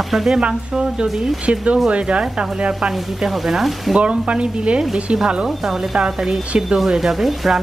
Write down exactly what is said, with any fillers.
আপনাদের মাংস যদি সিদ্ধ হয়ে যায় তাহলে আর পানি দিতে হবে না। গরম পানি দিলে বেশি ভালো, তাহলে তাড়াতাড়ি সিদ্ধ হয়ে যাবে।